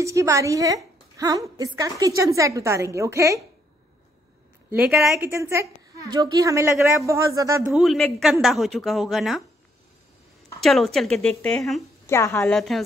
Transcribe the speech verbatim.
इसकी बारी है, हम इसका किचन सेट उतारेंगे। ओके, लेकर आए किचन सेट, हाँ। जो कि हमें लग रहा है बहुत ज्यादा धूल में गंदा हो चुका होगा ना। चलो चल के देखते हैं हम क्या हालत है।